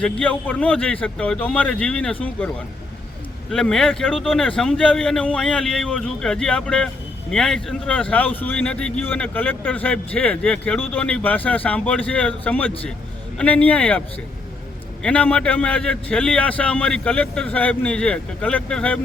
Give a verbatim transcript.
જગ્યા ઉપર ન જઈ શકતા હોય તો અમારે જીવીને શું કરવાનું? એટલે મેં ખેડૂતોને સમજાવી અને હું અહીંયા લઈ આવ્યો છું કે હજી આપણે ન્યાયતંત્ર સાવ સૂઈ નથી ગયું અને કલેક્ટર સાહેબ છે જે ખેડૂતોની ભાષા સાંભળશે, સમજશે અને ન્યાય આપશે. એના માટે અમે આજે છેલ્લી આશા અમારી કલેક્ટર સાહેબની છે કે કલેક્ટર સાહેબ